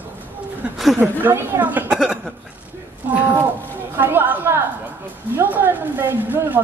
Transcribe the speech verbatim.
다행이랑 어, 다리가 아까 이어서 했는데 유령이